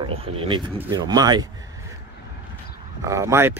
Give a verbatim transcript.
And even, you know, my uh, my opinion